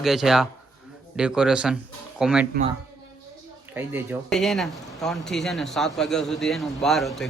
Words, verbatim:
લાગે છે આ ડેકોરેશન કોમેન્ટમાં કહી દેજો. છે ને ત્રણ થી છે ને સાત વાગ્યા સુધી એનું બહાર હતો